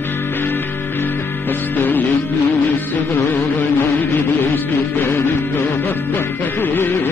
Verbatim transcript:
Estoy en mi seguro, en mi iglesia,